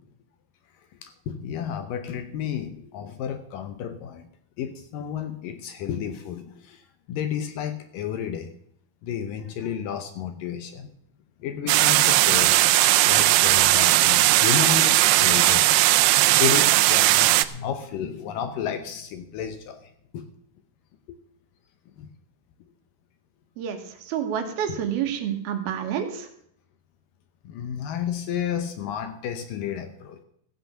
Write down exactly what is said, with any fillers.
Yeah, but let me offer a counterpoint. If someone eats healthy food they dislike every day, they eventually lost motivation. It becomes a chore, like uh, human pleasure. Food is one of, one of life's simplest joy. Yes, so what's the solution? A balance? Mm, I'd say a smart test lead approach.